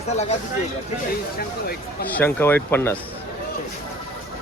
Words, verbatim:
लगा दीजिएगा, ठीक है। शंख व्हाइट पन्नास.